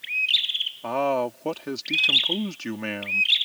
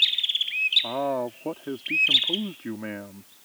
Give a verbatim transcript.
Ah, what has decomposed you, ma'am?